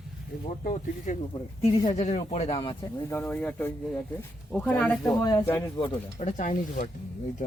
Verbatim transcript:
এই ভোটটা তিরিশের উপরে, তিরিশ হাজারের উপরে দাম আছে। ওই ধরো ওই একটা ওই আছে, ওখানে আরেকটা বয় আছে চাইনিজ ভোট, ওটা ওটা চাইনিজ ভোট।